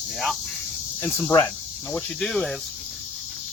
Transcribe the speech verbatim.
Yeah, and some bread. Now what you do is